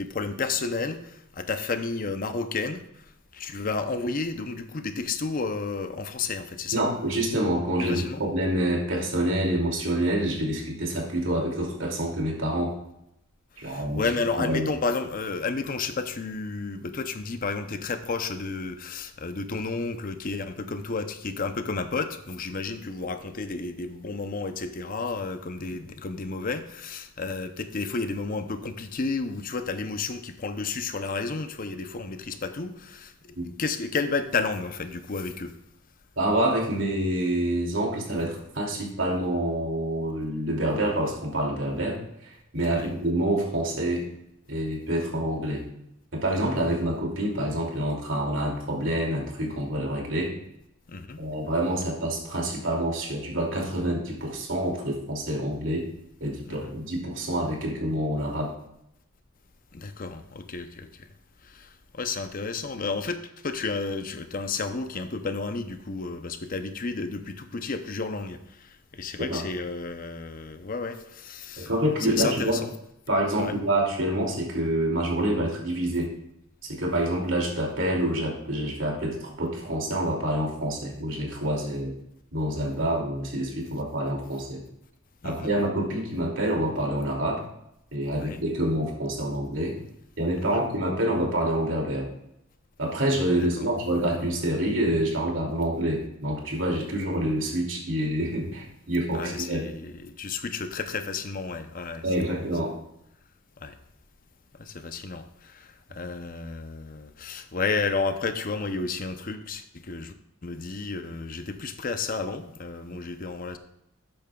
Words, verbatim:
des problèmes personnels à ta famille marocaine, tu vas envoyer donc du coup des textos euh, en français en fait, c'est ça? Non, justement, quand Plus j'ai des facilement. problèmes euh, personnels, émotionnels, je vais discuter ça plutôt avec d'autres personnes que mes parents. Tu vois, moi, Ouais, je mais alors parle. admettons par exemple, euh, admettons, je sais pas, tu, bah, toi tu me dis par exemple, tu es très proche de, euh, de ton oncle qui est un peu comme toi, qui est un peu comme un pote, donc j'imagine que vous racontez des, des bons moments, et cetera, euh, comme des, des- comme des mauvais. Euh, peut-être que des fois il y a des moments un peu compliqués où tu vois, tu as l'émotion qui prend le dessus sur la raison, tu vois, il y a des fois on maîtrise pas tout. Qu'est-ce que- quelle va être ta langue en fait du coup avec eux? Bah, moi, avec mes oncles, ça va être principalement le berbère parce qu'on parle berbère, mais avec des mots français et peut-être en anglais. Mais par exemple, avec ma copine, par exemple, on est en train, on a un problème, un truc qu'on doit le régler. Mhm. Euh, vraiment, ça passe principalement sur, tu vois, quatre-vingt-dix pour cent entre le français et l'anglais, et dix pour cent avec quelques mots en arabe. D'accord, ok, ok, ok. Ouais, c'est intéressant. Bah, en fait, toi, tu as, tu as un cerveau qui est un peu panoramique, du coup, euh, parce que tu es habitué de- depuis tout petit à plusieurs langues. Et c'est vrai que c'est... euh, Ouais, ouais. Parce qu'en fait, C'est là, c'est tu vois, intéressant. par Ouais. exemple, là, actuellement, c'est que ma journée va être divisée. C'est que, par exemple, là, je t'appelle ou j'a- je je vais appeler d'autres potes français, on va parler en français. Ou je les croise euh, dans un bar, ou ainsi de suite, on va parler en français. Après, il y a ma copine qui m'appelle, on va parler en arabe. Et avec Ouais. quelques mots en français, en anglais. Il y a mes Ouais. parents qui m'appellent, on va parler en berbère. Après, je, le soir, je regarde une série et je la regarde en anglais. Donc, tu vois, j'ai toujours le switch qui est, qui est Ouais, fonctionnel. c'est... Tu switches très très facilement, ouais. Ouais, Ouais, c'est... c'est- exactement. Ouais. Ouais, c'est fascinant. Euh, Ouais, alors après, tu vois, moi, il y a aussi un truc, c'est que je me dis, euh, j'étais plus prêt à ça avant. Euh, bon, j'étais en relation